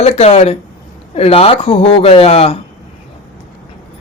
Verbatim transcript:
कर राख हो गया।